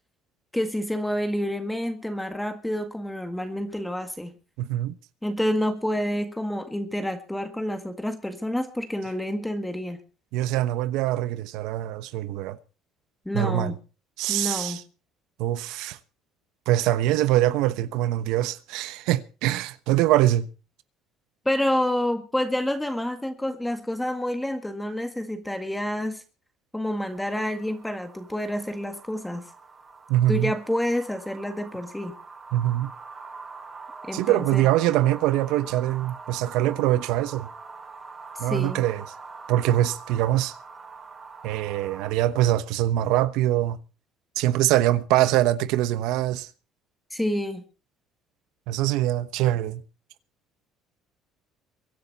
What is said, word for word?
que sí se mueve libremente, más rápido como normalmente lo hace. Ujú. Entonces no puede como interactuar con las otras personas porque no le entendería. Y o sea, no vuelve a regresar a su lugar normal. No, no. Uf, pues también se podría convertir como en un dios. ¿No te parece? Pero pues ya los demás hacen cos- las cosas muy lentas, no necesitarías como mandar a alguien para tú poder hacer las cosas. Tú Ujú, ya puedes hacerlas de por sí. ujú. Sí, pero pues Entonces, digamos yo también podría aprovechar, el- pues sacarle provecho a eso. ¿No, no sí, crees? Porque pues digamos, eh, haría pues las cosas más rápido. Siempre estaría un paso adelante que los demás. sí. Eso sería chévere.